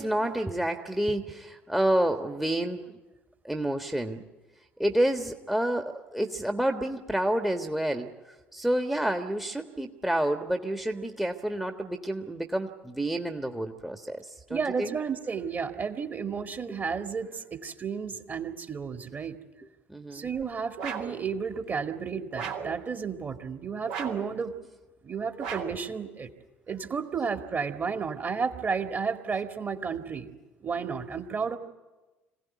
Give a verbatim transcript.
not exactly a vain emotion. It is a it's about being proud as well. So yeah, you should be proud, but you should be careful not to become become vain in the whole process. Don't Yeah, you that's think? what I'm saying. Yeah, every emotion has its extremes and its lows, right? So you have to be able to calibrate that. That is important. You have to know the, you have to condition it. It's good to have pride. Why not? I have pride. I have pride for my country. Why not? I'm proud of